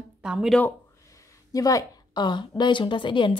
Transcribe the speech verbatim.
tám mươi độ. Như vậy, ở đây chúng ta sẽ điền